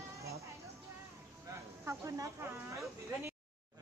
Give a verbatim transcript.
ขอบคุณนะคะ